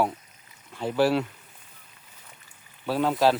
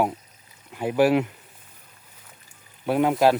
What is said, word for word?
ให้เบิ่งเบิ่งน้ำกัน